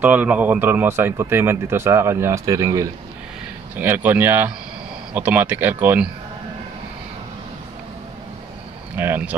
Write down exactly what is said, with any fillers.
control, makokontrol mo sa infotainment dito sa kanyang steering wheel. Yung aircon niya, automatic aircon. Ayan, so